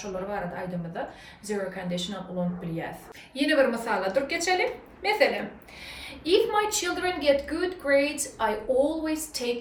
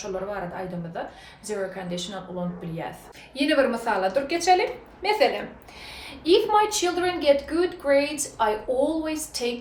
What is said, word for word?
Şolar barada aydymyda zero conditional ulanyp bilýäs. Yeni bir mysala durup geçelim. Mesela, if my children get good grades, I always take